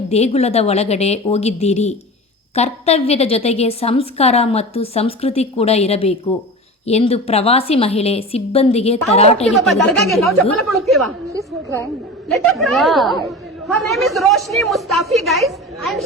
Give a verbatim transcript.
ದೇಗುಲದ ಒಳಗಡೆ ಹೋಗಿದ್ದೀರಿ. ಕರ್ತವ್ಯದ ಜೊತೆಗೆ ಸಂಸ್ಕಾರ ಮತ್ತು ಸಂಸ್ಕೃತಿ ಕೂಡ ಇರಬೇಕು ಎಂದು ಪ್ರವಾಸಿ ಮಹಿಳೆ ಸಿಬ್ಬಂದಿಗೆ ತರಾಟೆಗೆ ತೆಗೆದುಕೊಂಡಿರುವುದು.